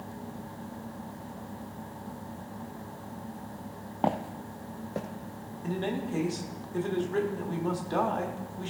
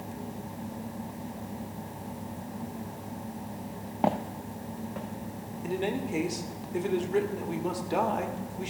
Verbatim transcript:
And in any case, if it is written that we must die, we